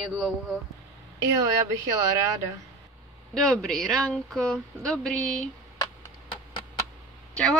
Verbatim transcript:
dlouho. Jo, já bych jela ráda. Dobrý ránko, dobrý. Čau.